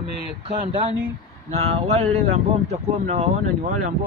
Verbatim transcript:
Tumekaa ndani na wale ambao mtakuwa mnawaona ni wale ambao